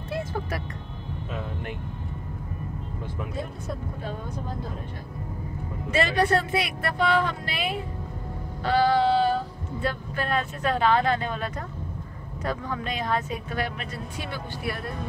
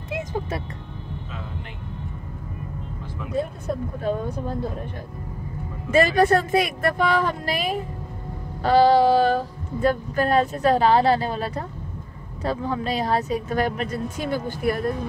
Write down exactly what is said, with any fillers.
Facebook तक आ, नहीं बस बंद। दिल पसंद खुला हुआ वो बंद हो रहा शायद। दिल पसंद से एक दफा हमने आ, जब फिलहाल से जहरान आने वाला था तब हमने यहाँ से एक दफा इमरजेंसी में कुछ दिया था।